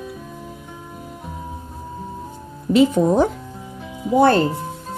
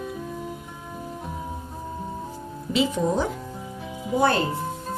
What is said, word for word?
B for boy.